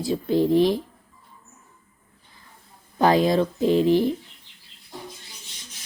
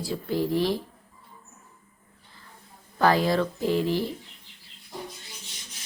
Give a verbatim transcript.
ഉപ്പേരി, പയറുപ്പേരി,